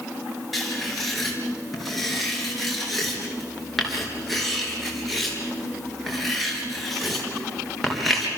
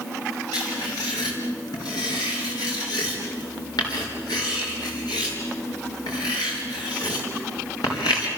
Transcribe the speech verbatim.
(no speech)